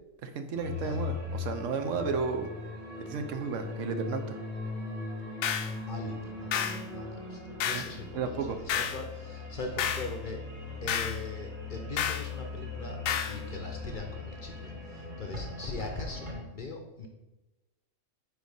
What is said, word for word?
de Argentina que está de moda. O sea, no de moda, pero dicen que es muy buena. El Eternauta. Ah, el Eternauta. No tampoco. ¿Sabes por qué? Porque eh, entiendo que es una película y que las tiran como el chicle. Entonces, si acaso veo